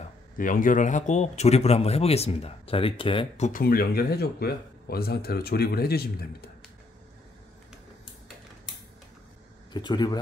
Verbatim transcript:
연결을 하고 조립을 한번 해보겠습니다. 자, 이렇게 부품을 연결해 줬고요. 원상태로 조립을 해 주시면 됩니다. 이렇게 조립을